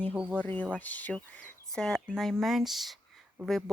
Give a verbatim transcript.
говорила, що це найменш виборний